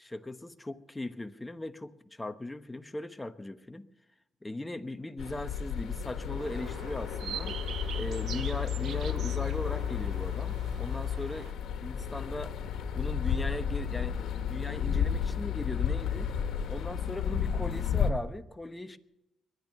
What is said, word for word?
Şakasız çok keyifli bir film ve çok çarpıcı bir film. Şöyle çarpıcı bir film. E, yine bir, bir düzensizliği, bir saçmalığı eleştiriyor aslında. E, dünya, dünyaya uzaylı olarak geliyor bu adam. Ondan sonra Hindistan'da bunun dünyaya gel- yani dünyayı incelemek için mi geliyordu neydi? Ondan sonra bunun bir kolyesi var abi. Kolyeyi